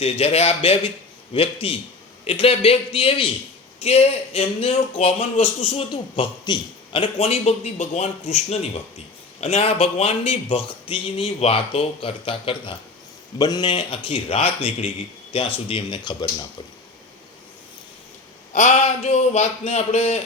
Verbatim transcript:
તે જ્યારે આ બે વ્યક્તિ એટલે બે વ્યક્તિ એવી કે એમને કોમન વસ્તુ શું હતું? ભક્તિ. અને કોની ભક્તિ? ભગવાન કૃષ્ણની ભક્તિ. અને આ ભગવાનની ભક્તિની વાતો કરતાં કરતાં બંને આખી રાત નીકળી ગઈ, ત્યાં સુધી એમને ખબર ના પડી. આ જો વાતને આપણે